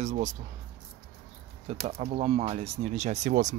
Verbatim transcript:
производству. Вот это обломались, не часть. И вот